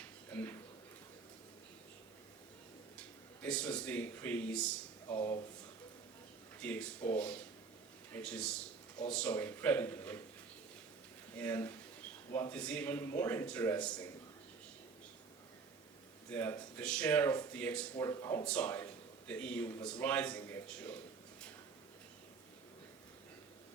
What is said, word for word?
And this was the increase of the export, which is also incredible. And what is even more interesting, that the share of the export outside the E U was rising actually.